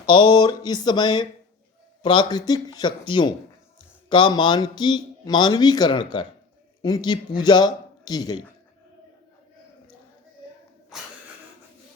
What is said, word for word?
और इस समय प्राकृतिक शक्तियों का मानकी मानवीकरण कर उनकी पूजा की गई।